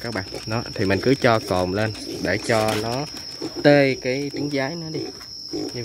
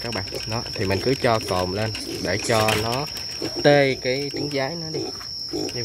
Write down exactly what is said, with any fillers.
các bạn. Đó thì mình cứ cho cồn lên để cho nó tê cái trứng giái nó đi.